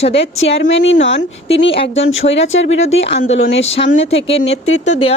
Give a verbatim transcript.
পরিষদের চেয়ারম্যানই নন, তিনি একজন স্বৈরাচার বিরোধী আন্দোলনের সামনে থেকে নেতৃত্ব দেওয়া